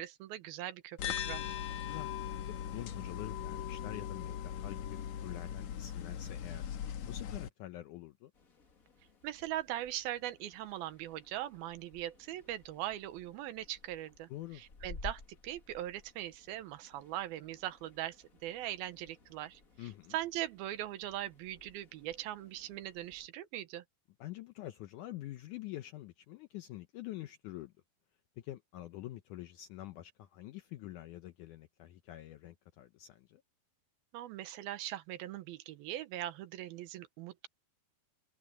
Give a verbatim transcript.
arasında güzel bir köprü kurar. Bunun hocaları dervişler ya da mektephal gibi figürlerden esinlense eğer nasıl karakterler olurdu? Mesela dervişlerden ilham alan bir hoca maneviyatı ve doğa ile uyumu öne çıkarırdı. Doğru. Meddah tipi bir öğretmen ise masallar ve mizahla dersleri eğlenceli kılar. Hı hı. Sence böyle hocalar büyücülüğü bir yaşam biçimine dönüştürür müydü? Bence bu tarz hocalar büyücülü bir yaşam biçimini kesinlikle dönüştürürdü. Peki Anadolu mitolojisinden başka hangi figürler ya da gelenekler hikayeye renk katardı sence? Ama mesela Şahmeran'ın bilgeliği veya Hıdrellez'in umut